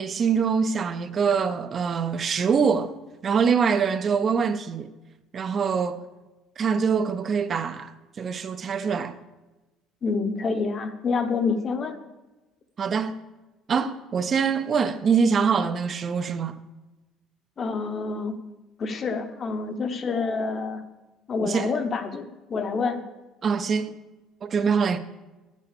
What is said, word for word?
心中想一个呃食物，然后另外一个人就问问题，然后看最后可不可以把这个食物猜出来。嗯，可以啊。要不你先问？好的，啊，我先问，你已经想好了那个食物是吗？呃，不是，嗯，就是呃我来你先，问吧，就我来问。啊，行，我准备好了。